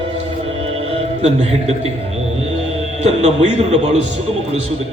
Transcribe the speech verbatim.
ನನ್ನ ಹೆಂಡತಿ ತನ್ನ ಮೈದುನ ಬಾಳು ಸುಗಮಗೊಳಿಸುವುದಕ್ಕೆ